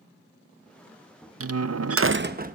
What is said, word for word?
(no speech)